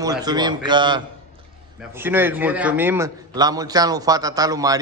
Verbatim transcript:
Mulțumim că și noi îți mulțumim. La mulți ani lui fata ta, lui Maria.